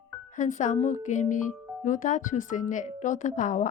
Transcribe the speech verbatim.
ဟန်ဆောင်မှုကင်းပြီးရိုးသားဖြူစင်တဲ့တောသဘာဝ